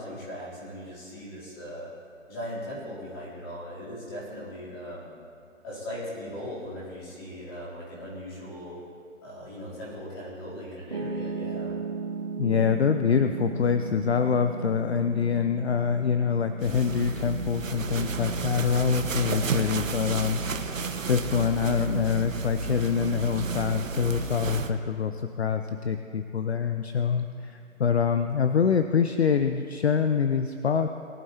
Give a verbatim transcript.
some tracks, and then you just see this uh, giant temple behind it all. It is definitely um, a sight to behold whenever you see uh, like an unusual, uh, you know, temple kind of building in an area. Yeah, they're beautiful places. I love the Indian, uh, you know, like the Hindu temples and things like that are always really pretty. But um, this one, I don't know, it's like hidden in the hillside, so it's always like a real surprise to take people there and show them. But um, I really appreciated you sharing me these spots.